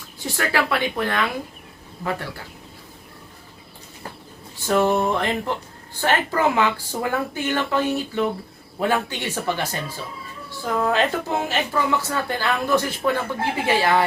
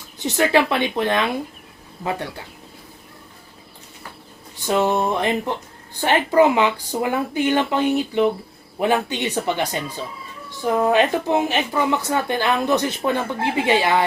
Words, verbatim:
sister company po ng Battlecat. So, ayun po. Sa Egg Pro Max, walang tigil ng pangingitlog, walang tigil sa pag-asenso. So, ito pong Egg Pro Max natin, ang dosage po ng pagbibigay ay